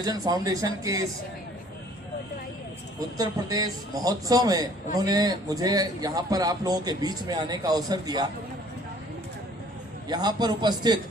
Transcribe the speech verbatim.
Foundation के इस उत्तर प्रदेश महोत्सव में उन्होंने मुझे यहाँ पर आप लोगों के बीच में आने का अवसर दिया। यहाँ पर उपस्थित